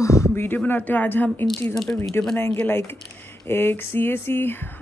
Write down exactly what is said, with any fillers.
Video बनाते हो। आज हम इन चीज़ों पे वीडियो बनाएंगे, लाइक एक सी ए सी